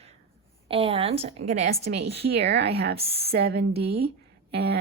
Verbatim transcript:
And I'm going to estimate here I have seventy and